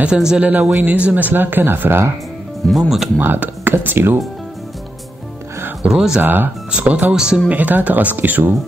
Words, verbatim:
نتنزل لوين زمثلا كنافرا ممطماط قصيلو روزا صوتاو سمعتا تقسقيسو